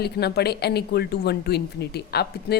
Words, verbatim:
लिखना पड़े n equal to one two infinity. आप इतने